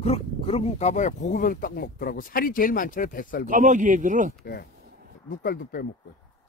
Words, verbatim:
그러, 그럼 가봐야 고구마는 딱 먹더라고. 살이 제일 많잖아요, 뱃살보다. 까마귀 애들은? 예. 눈깔도 빼먹고.